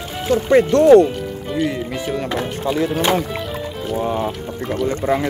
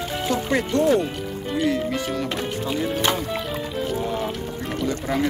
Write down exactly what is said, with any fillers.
torpedo. Wih, misilnya banyak sekali ya teman-teman. Wah, tapi nggak boleh perang ya